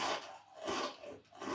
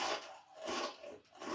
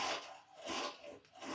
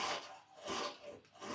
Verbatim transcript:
(no speech)